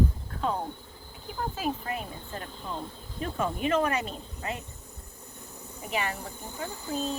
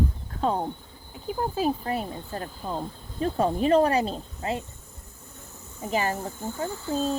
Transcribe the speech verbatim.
comb. I keep on saying frame instead of comb. New comb, you know what I mean, right? Again, looking for the queen.